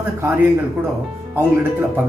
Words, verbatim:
காரியங்கள் கூட அவங்களிடத்துல பகிர்ந்து